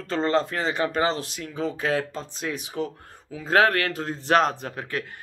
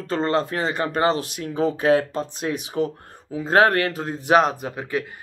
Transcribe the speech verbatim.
alla fine del campionato, Singo che è pazzesco, un gran rientro di Zaza perché